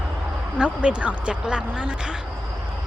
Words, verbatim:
นกบินออกจากรังแล้วนะคะ